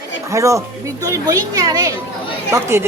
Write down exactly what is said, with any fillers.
해줘. 민돌이 뭐 있냐래. 딱지